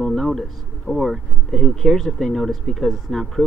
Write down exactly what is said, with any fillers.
will notice, or that who cares if they notice because it's not proven.